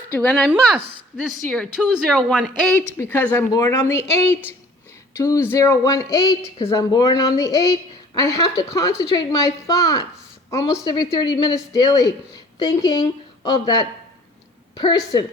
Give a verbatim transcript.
to, and I must this year, two zero one eight because I'm born on the eighth, two zero one eight because I'm born on the eighth. I have to concentrate my thoughts almost every thirty minutes daily, thinking of that person